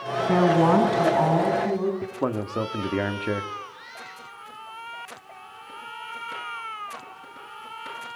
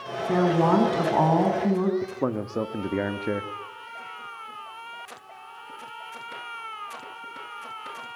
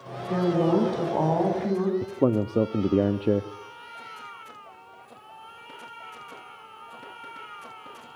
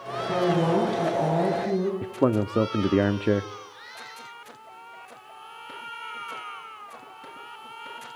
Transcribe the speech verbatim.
Farewell to all who flung himself into the armchair.